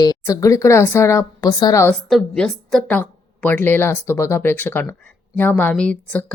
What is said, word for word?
सगळीकडे असा पसारा अस्त व्यस्त टाक पडलेला असतो बघा प्रेक्षकांना. ह्या मामीचं